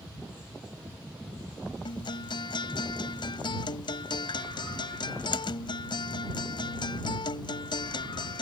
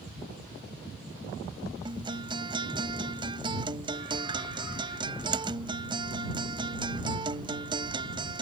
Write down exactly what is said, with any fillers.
(no speech)